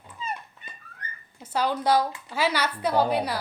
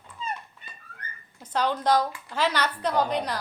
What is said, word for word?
Sound দাও। হ্যাঁ নাচতে হবে না।